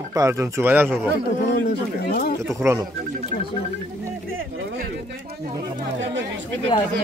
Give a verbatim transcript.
Πάρε τον τσουβαλιάζω εγώ. Για του χρόνου.